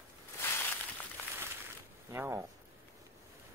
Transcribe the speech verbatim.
にゃお。